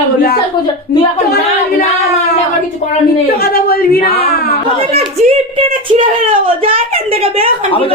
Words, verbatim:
বিশ্বাস করছো তুই এখন না না মানে আমার কিছু করার নেই কথা বলবি না তোকে জিপ টেনে ছিঁড়ে ফেলে দেবো যা এখান থেকে বের